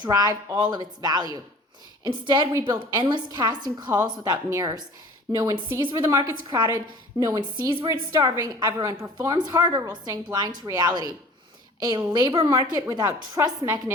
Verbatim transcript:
drive all of its value. Instead, we build endless casting calls without mirrors. No one sees where the market's crowded. No one sees where it's starving. Everyone performs harder while staying blind to reality. A labor market without trust mechanisms